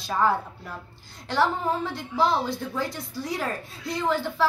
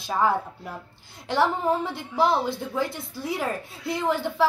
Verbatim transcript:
शार अपना। Imam Muhammad Iqbal was the greatest leader. He was the